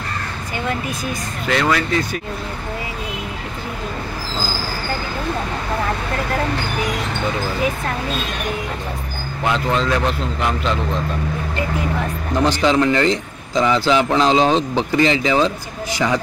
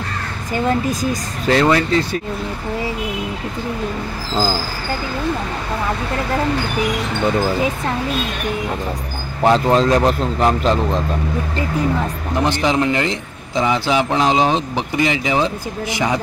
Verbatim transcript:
Seventy six seventy six बरोबर पाच वाजल्यापासून काम चालू करतात. नमस्कार मंडळी, तर आज आपण आलो आहोत बकरी अड्ड्यावर. शहात्तर